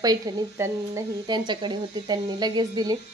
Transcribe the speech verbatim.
पैठणी त्यांनाही त्यांच्याकडे होती, त्यांनी लगेच दिली.